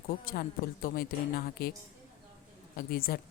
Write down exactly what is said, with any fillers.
खूप छान फुलतो मैत्रिणींनो हा केक, अगदी झट